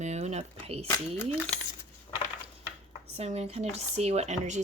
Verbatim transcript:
Moon of Pisces. So I'm going to kind of just see what energies